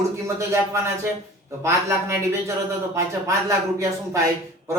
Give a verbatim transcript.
મૂળ કિંમત જ આપવાના છે. તો પાંચ લાખ ના ડિબેન્ચર હતા તો પાછા પાંચ લાખ રૂપિયા શું થાય?